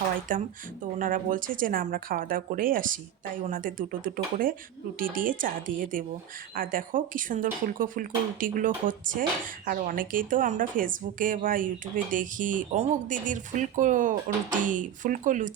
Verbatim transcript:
খাওয়াইতাম, তো ওনারা বলছে যে না আমরা খাওয়া দাওয়া করেই আসি, তাই ওনাদের দুটো দুটো করে রুটি দিয়ে চা দিয়ে দেব। আর দেখো কি সুন্দর ফুলকো ফুলকো রুটিগুলো হচ্ছে। আর অনেকেই তো আমরা ফেসবুকে বা ইউটিউবে দেখি অমুক দিদির ফুলকো রুটি, ফুলকো লুচি।